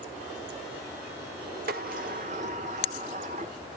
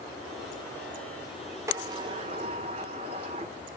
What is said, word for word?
(no speech)